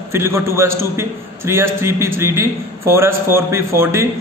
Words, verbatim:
फिर लिखो to S to P, three S three P three D, four S four P four D,